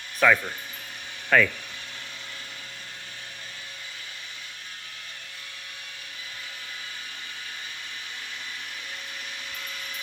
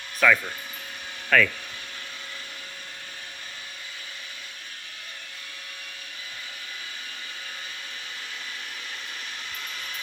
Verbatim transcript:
Cypher. Hey.